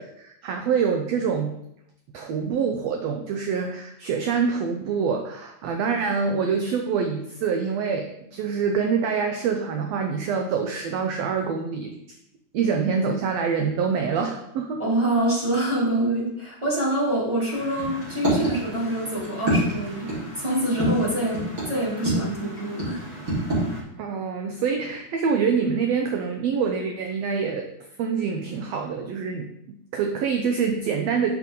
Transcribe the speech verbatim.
还会有这种徒步活动，就是雪山徒步啊。当然，我就去过一次，因为就是跟着大家社团的话，你是要走十到十二公里，一整天走下来人都没了。哇，十二公里！我想到我我初中军训的时候都没有走过二十公里，从此之后我再也再也不喜欢徒步了。哦，所以，但是我觉得你们那边可能英国那边应该也风景挺好的，就是可可以就是简单的